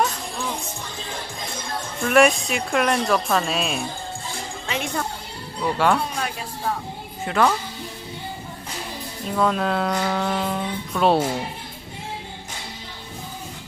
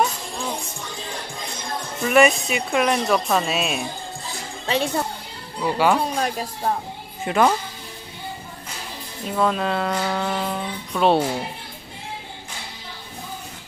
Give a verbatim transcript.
플래시 클렌저 파네. 빨리 사. 뭐가? 성공하겠어. 뷰러? 이거는 브로우.